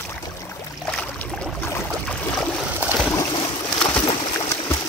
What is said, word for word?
(no speech)